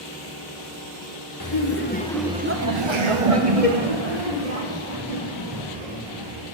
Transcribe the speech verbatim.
(no speech)